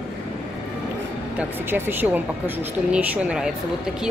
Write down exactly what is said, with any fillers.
Так, сейчас еще вам покажу, что мне еще нравится. Вот такие